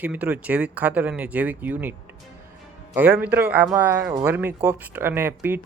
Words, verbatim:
મિત્રો જૈવિક ખાતર અને જૈવિક યુનિટ. હવે મિત્રો આમાં વર્મી કોમ્પોસ્ટ અને પીટ